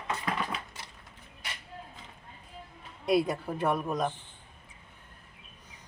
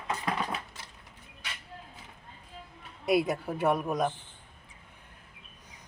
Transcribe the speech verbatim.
এই দেখো জল গোলাপ।